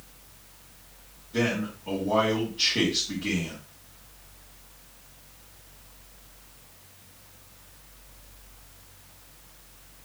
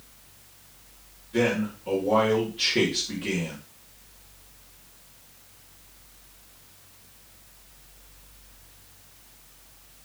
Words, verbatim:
Then a wild chase began.